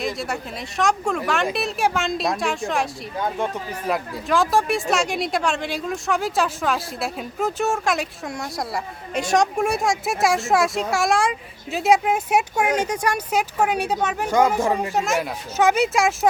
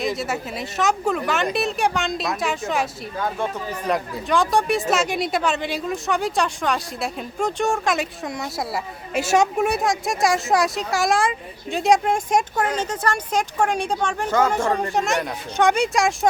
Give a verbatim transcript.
এই যে দেখেন এই সবগুলো বান্ডিল কে বান্ডিল চারশো আশি, যত পিস লাগবে যত পিস লাগে নিতে পারবেন। এগুলো সবই চারশো আশি। দেখেন প্রচুর কালেকশন মাশাআল্লাহ। এই সবগুলোই থাকছে চারশো আশি। কালার যদি আপনারা সেট করে নিতে চান সেট করে নিতে পারবেন, কোনো সমস্যা নাই। সবই চারশো